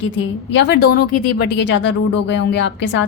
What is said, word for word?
की थी या फिर दोनों की थी, बट ये ज़्यादा रूड हो गए होंगे आपके साथ।